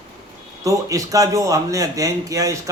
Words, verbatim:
तो इसका जो हमने अध्ययन किया, इसका